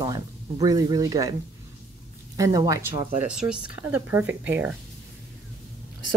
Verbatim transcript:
excellent. Really, really good. And the white chocolate, it's just kind of the perfect pair.